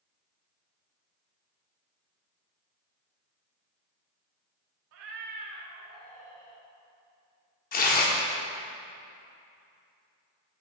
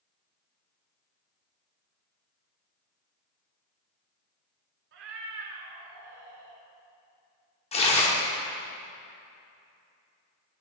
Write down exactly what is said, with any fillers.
(no speech)